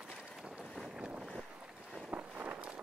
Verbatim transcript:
(no speech)